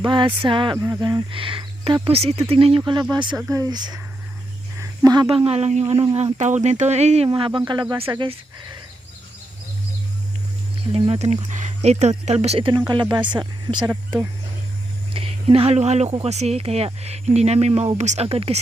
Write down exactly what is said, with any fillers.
basa, mga ganun. Tapos ito, tingnan nyo kalabasa guys. Mahaba nga lang yung ano nga ang tawag nito, eh, yung mahabang kalabasa guys. Kalimutan ko. Ito, talbos ito ng kalabasa. Masarap to. Hinahalo-halo ko kasi, kaya hindi namin maubos agad kasi